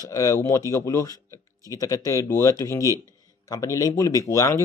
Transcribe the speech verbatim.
uh, umur tiga puluh, kita kata dua ratus ringgit. Company lain pun lebih kurang juga.